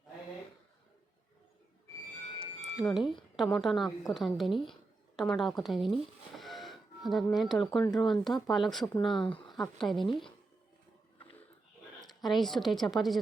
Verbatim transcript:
ನೋಡಿ ಟೊಮೊಟೊನ ಹಾಕ್ಕೋತಾ ಇದ್ದೀನಿ, ಟೊಮೊಟೊ ಹಾಕ್ಕೋತಾ ಇದ್ದೀನಿ. ಅದಾದಮೇಲೆ ತೊಳ್ಕೊಂಡಿರುವಂಥ ಪಾಲಕ್ ಸೊಪ್ಪನ್ನ ಹಾಕ್ತಾಯಿದ್ದೀನಿ. ರೈಸ್ ಜೊತೆ ಚಪಾತಿ ಜೊತೆ